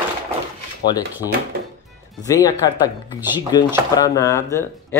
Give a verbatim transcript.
Olha aqui. Vem a carta gigante pra nada.